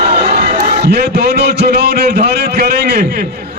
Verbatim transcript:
ये दोनों चुनाव निर्धारित करेंगे